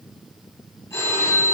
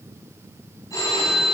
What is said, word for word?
(no speech)